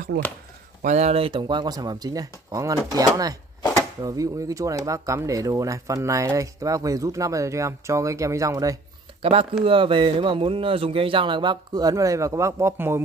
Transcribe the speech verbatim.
luôn. Ngoài ra đây tổng quan con sản phẩm chính này, có ngăn kéo này. Rồi ví dụ như cái chỗ này các bác cắm để đồ này, phần này đây các bác về rút nắp này cho em, cho cái kem đánh răng vào đây. Các bác cứ về nếu mà muốn dùng kem đánh răng là các bác cứ ấn vào đây và các bác bóp mồi